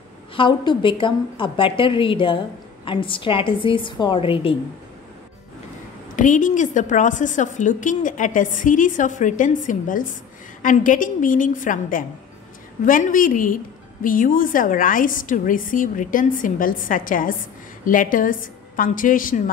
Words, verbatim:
How to become a better reader and strategies for reading. Reading is the process of looking at a series of written symbols and getting meaning from them. When we read, we use our eyes to receive written symbols such as letters, punctuation marks,